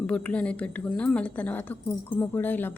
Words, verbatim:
బొట్లు అనేది పెట్టుకున్నాం. మళ్ళీ తర్వాత కుంకుమ కూడా ఇలా